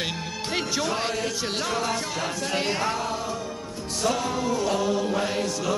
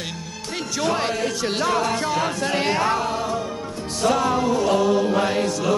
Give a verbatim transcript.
Enjoy it. It's your last chance anyhow. So always look